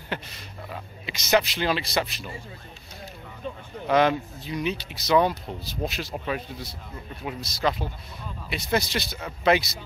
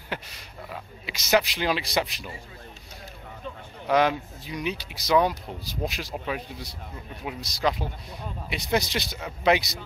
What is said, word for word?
exceptionally unexceptional. Um, unique examples. Washers operated with this, with scuttle. Is this just a base